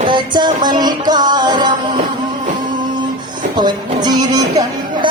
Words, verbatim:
ചമൽക്കാരം പുഞ്ചിരി കണ്ട